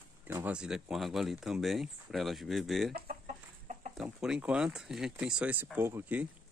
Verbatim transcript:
Tem uma vasilha com água ali também, para elas beberem. Então, por enquanto, a gente tem só esse pouco aqui.